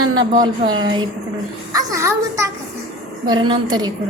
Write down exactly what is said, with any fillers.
Ball हे पकडून असं हळू टाकायचा. बरं नंतर इकडून